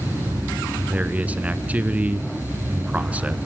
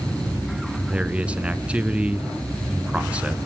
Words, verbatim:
there is an activity in process.